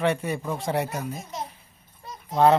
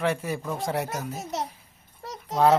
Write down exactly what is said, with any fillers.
అయితే ఎప్పుడు ఒకసారి అవుతుంది వారం